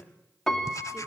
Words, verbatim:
You